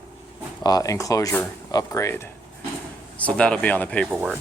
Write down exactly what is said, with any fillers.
uh, enclosure upgrade. So that'll be on the paperwork.